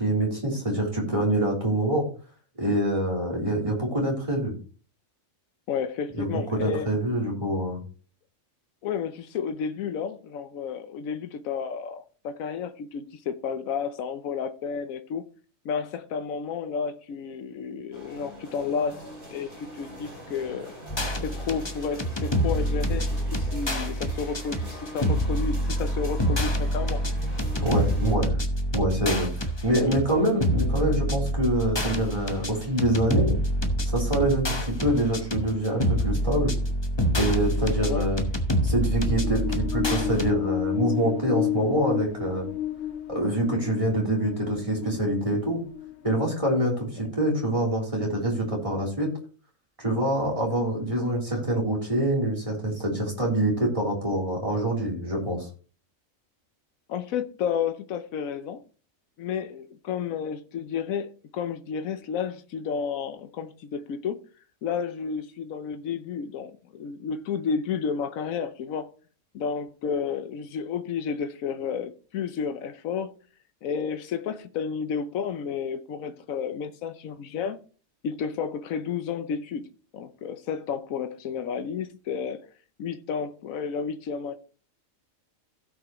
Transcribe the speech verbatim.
qui est médecine, c'est-à-dire que tu peux annuler à tout moment et euh, il y a, il y a beaucoup d'imprévus. Ouais, Il y a effectivement. beaucoup Et d'imprévus, du coup. euh, ouais, mais tu sais, au début, là, genre, euh, au début de ta, ta carrière, tu te dis, c'est pas grave, ça en vaut la peine et tout. Mais à un certain moment, là, tu, genre, tu t'en lasses et tu te dis que c'est trop pour être, c'est trop à gérer, surtout si ça se reproduit, si ça reproduit, si ça se reproduit fréquemment. Ouais, ouais, ouais, c'est vrai. Mais, mais quand même, mais quand même, je pense que euh, c'est-à-dire, euh, au fil des années, ça s'enlève un tout petit peu. Déjà, tu deviens un peu plus stable. Et euh, c'est-à-dire, Ouais, euh, cette vie qui était, qui est plutôt, c'est-à-dire, euh, mouvementée en ce moment, avec, euh, euh, vu que tu viens de débuter tout ce qui est spécialité et tout, elle va se calmer un tout petit peu et tu vas avoir, c'est-à-dire, des résultats par la suite. Tu vas avoir, disons, une certaine routine, une certaine, c'est-à-dire, stabilité par rapport à aujourd'hui, je pense. en fait, tu as tout à fait raison, mais comme euh, je te dirais, comme je dirais, là, je suis dans, comme je disais plus tôt, là, je suis dans le début, dans le tout début de ma carrière, tu vois. Donc, euh, je suis obligé de faire euh, plusieurs efforts. Et je sais pas si tu as une idée ou pas, mais pour être euh, médecin chirurgien, il te faut à peu près douze ans d'études. Donc, euh, sept ans pour être généraliste, euh, huit ans, pour- euh, la huitième